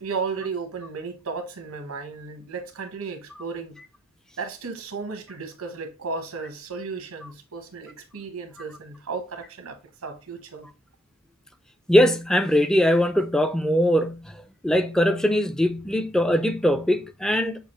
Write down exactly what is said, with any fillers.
We already opened many thoughts in my mind, and let's continue exploring. There's still so much to discuss, like causes, solutions, personal experiences, and how corruption affects our future. Yes, I'm ready. I want to talk more. Like corruption is deeply to- a deep topic, and